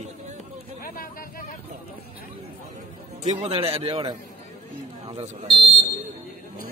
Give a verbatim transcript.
Tiempo de la de ahora. Andrés Sola.